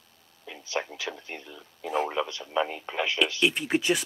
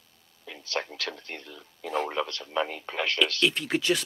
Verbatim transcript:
in Second Timothy, you know, lovers of money, pleasures. If you could just